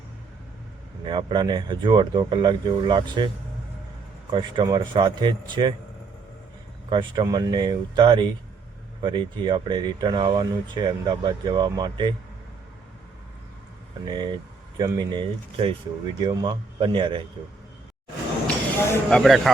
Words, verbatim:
અને આપણાને હજુ અડધો કલાક જેવું લાગશે. કસ્ટમર સાથે જ છે. કસ્ટમરને ઉતારી ફરીથી આપણે રિટર્ન આવવાનું છે અમદાવાદ જવા માટે અને જમીને જઈશું. વિડીયોમાં બન્યા રહેજો. આપણે